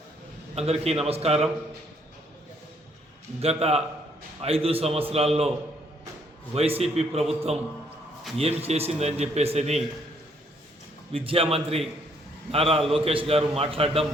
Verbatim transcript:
అందరికీ నమస్కారం. గత ఐదు సంవత్సరాల్లో వైసీపీ ప్రభుత్వం ఏం చేసిందని చెప్పేసి విద్యామంత్రి నారా లోకేష్ గారు మాట్లాడడం